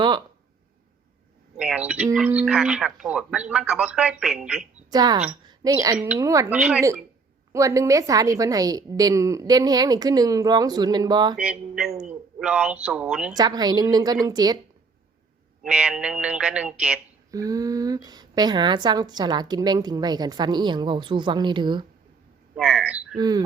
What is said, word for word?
เนาะแม่นคักคักโพดมันมันก็บ่เคยเป็นดิจ้าในอันงวดนึงงวดหนึ่งเมษายนนี่เพิ่นให้เด่นเด่นแฮงนี่คือหนึ่งรองศูนย์แม่นบ่เด่นหนึ่งรองศูนย์จับให้หนึ่งหนึ่งกับหนึ่งเจ็ดแม่นหนึ่งหนึ่งกับหนึ่งเจ็ดอืมไปหาสั่งสลากกินแบ่งทิ้งไว้กันฟันอีหยังเว้าสู่ฟังนี่เด้อจ้าอืม